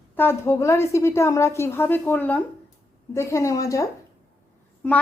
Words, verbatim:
তা ধোগলা রেসিপিটা আমরা কিভাবে করলাম দেখে নেওয়া যাক।